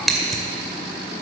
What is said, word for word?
(no speech)